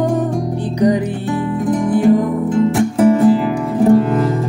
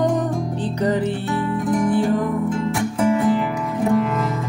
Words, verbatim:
y cariño.